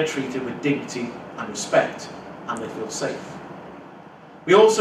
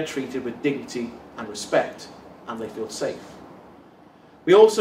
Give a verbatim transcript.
treated with dignity and respect, and they feel safe. We also